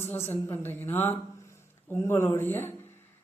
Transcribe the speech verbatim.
send பண்ணுறீங்கன்னா உங்களுடைய